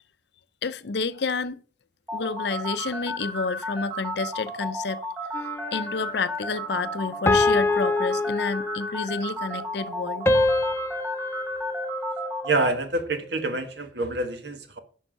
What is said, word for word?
If they can, globalization may evolve from a contested concept into a practical pathway for shared progress in an increasingly connected world. Yeah, another critical dimension of globalization is how